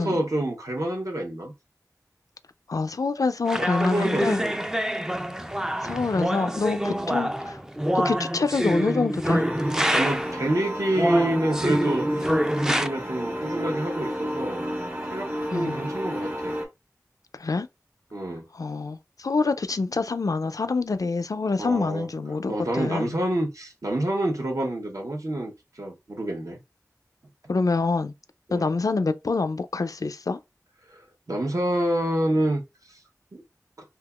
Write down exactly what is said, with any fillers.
서 좀 갈만한 데가 있나? 아, 서울에서 갈만한 데 서울에서 너 보통 너 개추책이 어느 정도 돼? 개미기는 그래도 좀 꾸준하게 하고 있어서 생각보다 괜찮은 것 같아. 그래? 응. 어, 서울에도 진짜 산 많아. 사람들이 서울에 산 많은 줄 어, 난 모르거든. 남산, 남산은 들어봤는데 나머지는 진짜 모르겠네. 그러면 너 응. 남산은 몇 번 왕복할 수 있어? 남산은